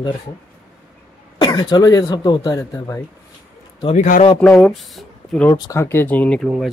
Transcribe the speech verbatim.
अंदर से। चलो ये तो सब तो होता रहता है भाई। तो अभी खा रहा हूँ अपना ओट्स, फिर ओट्स खा के निकलूंगा।